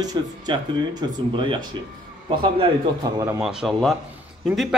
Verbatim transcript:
Gətirin, köçün bura yaşayın. Baxa bilərik də otaqlara maşallah. İndi